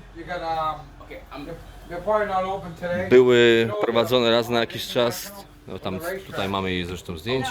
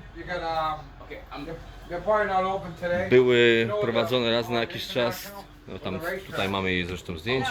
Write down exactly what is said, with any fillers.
były prowadzone raz na jakiś czas. No tam, tutaj mamy jej zresztą zdjęcie.